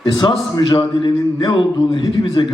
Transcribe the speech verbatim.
esas mücadelenin ne olduğunu hepimize